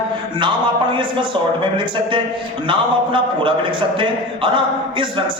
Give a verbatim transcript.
नाम अपन इसमें शॉर्ट में भी लिख सकते हैं, नाम अपना पूरा भी लिख सकते हैं, है ना। इस ढंग से